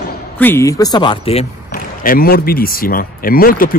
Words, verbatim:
Qui questa parte è morbidissima, è molto più